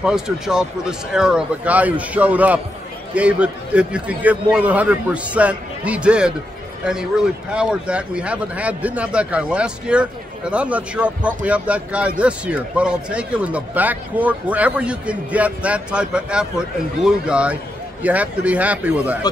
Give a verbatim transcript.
Poster child for this era of a guy who showed up, gave it, if you could give more than one hundred percent, he did, and he really powered that. We haven't had, didn't have that guy last year, and I'm not sure up front we have that guy this year, but I'll take him in the backcourt, wherever you can get that type of effort and glue guy, you have to be happy with that.